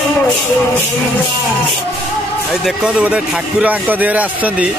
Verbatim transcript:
देखो बोधे ठाकुर देहरे आसुँच